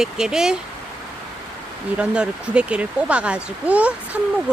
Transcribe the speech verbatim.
구백 개를 이런 너를 구백 개를 뽑아가지고 삽목을